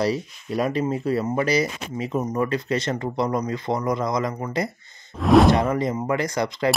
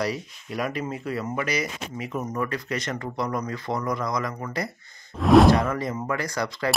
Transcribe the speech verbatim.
ఇలాంటి మీకు ఎంబడే మీకు నోటిఫికేషన్ రూపంలో మీ ఫోన్లో రావాలనుకుంటే ఛానల్ని ఎంబడే సబ్స్క్రైబ్